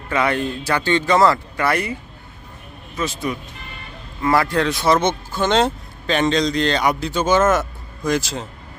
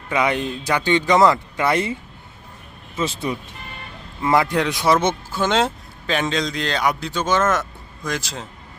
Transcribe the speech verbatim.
প্রায় জাতীয় ঈদগাহ মাঠ প্রায় প্রস্তুত। মাঠের সর্বক্ষণে প্যান্ডেল দিয়ে আবৃত করা হয়েছে।